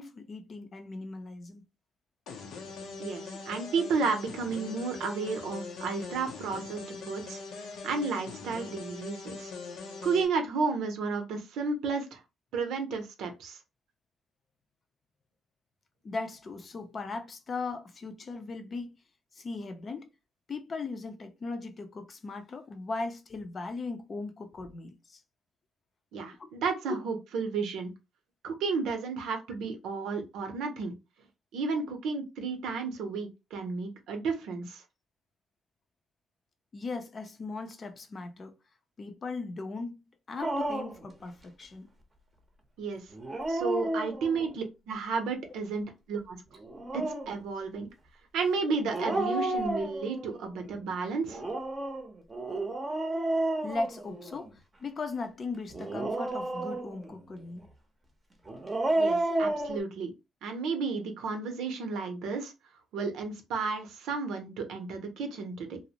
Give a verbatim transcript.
mindful eating and minimalism. Yes, and people are becoming more aware of ultra processed foods and lifestyle diseases. Cooking at home is one of the simplest preventive steps. That's true. So perhaps the future will be see a blend. People using technology to cook smarter while still valuing home cooked meals. Yeah, that's a hopeful vision. Cooking doesn't have to be all or nothing. Even cooking three times a week can make a difference. Yes, as small steps matter. People don't have to aim for perfection. Yes, so ultimately, the habit isn't lost, it's evolving. And maybe the evolution will lead to a better balance. Let's hope so, because nothing beats the comfort of good home cooked meal. Yes, absolutely. And maybe the conversation like this will inspire someone to enter the kitchen today.